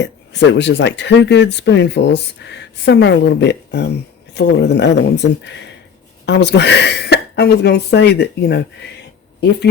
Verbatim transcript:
So it was just like two good spoonfuls. Some are a little bit um, fuller than other ones. And I was going I was going to say that, you know, if you